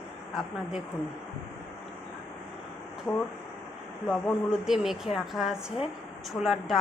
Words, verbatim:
আপনার দেখুন থোড় লবণ হলুদ দিয়ে মেখে রাখা আছে ছোলার ডাল।